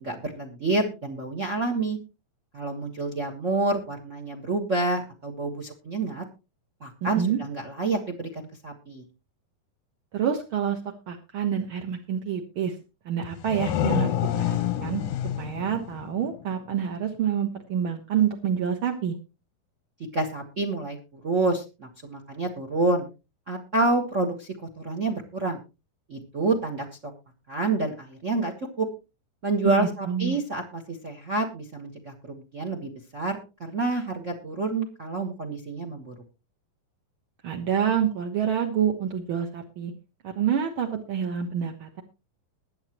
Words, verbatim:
nggak berlendir dan baunya alami. Kalau muncul jamur, warnanya berubah, atau bau busuk menyengat, pakan sudah Mhm. nggak layak diberikan ke sapi. Terus kalau stok pakan dan air makin tipis, tanda apa ya yang harus diperhatikan supaya tahu kapan harus mulai mempertimbangkan untuk menjual sapi? Jika sapi mulai kurus, nafsu makannya turun, atau produksi kotorannya berkurang, itu tanda stok pakan dan airnya nggak cukup. Oh Menjual gitu. sapi saat masih sehat bisa mencegah kerugian lebih besar karena harga turun kalau kondisinya memburuk. Kadang keluarga ragu untuk jual sapi karena takut kehilangan pendapatan.